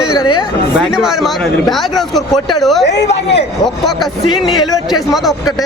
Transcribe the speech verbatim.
Background score కొట్టాడు. ఒక్కొక్క scene ని ఎలివేట్ చేసి మాత్రం ఒక్కటే